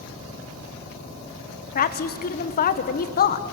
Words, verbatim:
Perhaps you scooted them farther than you thought.